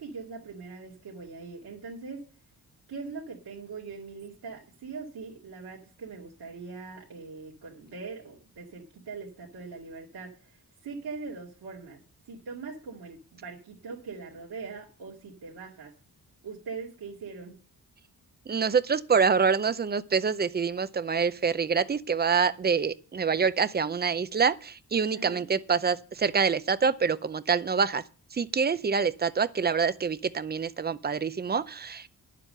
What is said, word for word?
y yo es la primera vez que voy a ir. Entonces, ¿qué es lo que tengo yo en mi lista? Sí o sí, la verdad es que me gustaría eh, ver de cerquita la Estatua de la Libertad. Sé que hay de dos formas, si tomas como el barquito que la rodea o si te bajas. ¿Ustedes qué hicieron? Nosotros, por ahorrarnos unos pesos, decidimos tomar el ferry gratis que va de Nueva York hacia una isla y únicamente pasas cerca de la estatua, pero como tal no bajas. Si quieres ir a la estatua, que la verdad es que vi que también estaban padrísimo,